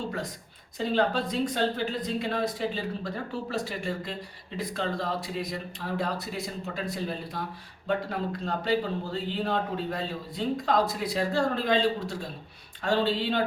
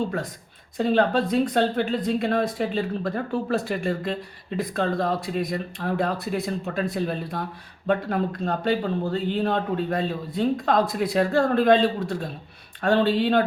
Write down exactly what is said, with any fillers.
Two plus சரிங்களா. அப்போ zinc சல்ஃபேட்டில் zinc என்ன ஸ்டேட்டில் இருக்குதுன்னு பார்த்தீங்கன்னா டூ ப்ளஸ் ஸ்டேட்டில் இருக்குது. It is called oxidation. அதனுடைய ஆக்சிடேஷன் பொட்டன்ஷியல் வேல்யூ தான். பட் நமக்கு இங்கே அப்ளை பண்ணும்போது ஈ நாட் உடைய வேல்யூ ஜிங்க் ஆக்சிடேஷன் இருக்குது, அதனுடைய வேல்யூ கொடுத்துருக்காங்க. அதனுடைய ஈ நாட்